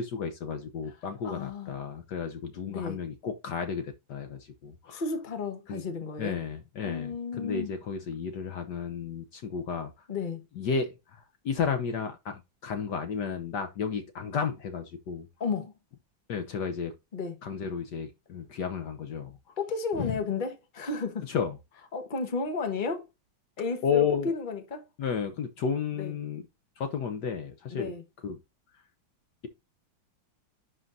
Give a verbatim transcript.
수가 있어가지고 빵꾸가 아. 났다. 그래가지고 누군가 네. 한 명이 꼭 가야 되게 됐다 해가지고 수습하러 가시는 거예요? 네, 네. 음. 근데 이제 거기서 일을 하는 친구가 네. 얘 이 사람이랑 아, 가는 거 아니면 나 여기 안 감 해가지고 어머. 네, 제가 이제 네. 강제로 이제 귀향을 간 거죠. 뽑히신 거네요, 근데? 그렇죠. 어, 그럼 좋은 거 아니에요? 에이스 어, 뽑히는 거니까? 네, 근데 좋은 네. 좋았던 건데 사실 네. 그